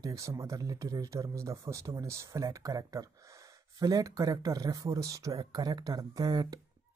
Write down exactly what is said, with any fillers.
take some other literary terms. The first one is flat character. Flat character refers to a character that